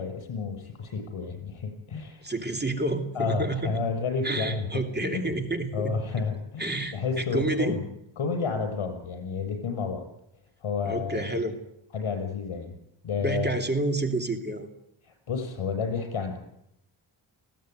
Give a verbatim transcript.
اسمه سيكو سيكو يعني. سيكو سيكو. اه غريب يعني. اوكي. اه بحسه كوميدي. كوميدي على دراما يعني الاتنين مع بعض. هو اوكي حلو. حاجة لذيذة يعني ده. بيحكي عن شنو سيكو سيكو يعني؟ بص هو ده بيحكي عن